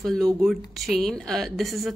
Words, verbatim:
logo chain. Uh, this is a